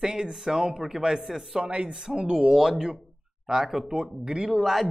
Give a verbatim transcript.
sem edição, porque vai ser só na edição do ódio, tá? Que eu tô griladinho.